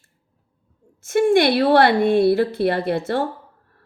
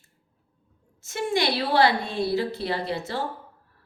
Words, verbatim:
침례 요한이 이렇게 이야기하죠.